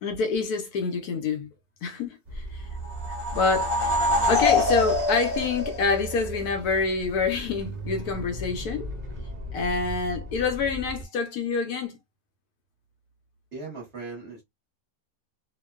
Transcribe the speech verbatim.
It's the easiest thing you can do. But okay, so I think uh, this has been a very, very good conversation. And it was very nice to talk to you again. Yeah, my friend.